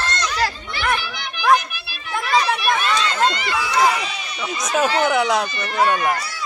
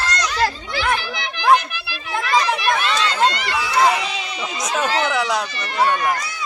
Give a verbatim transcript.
समोर आला समोर आला